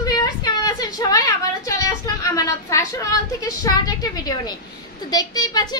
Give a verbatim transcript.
Viewers কেমন আছেন সবাই? আবারও চলে আসলাম আমানত ফ্যাশন হল থেকে শর্ট একটা ভিডিও নিয়ে। তো দেখতেই পাচ্ছেন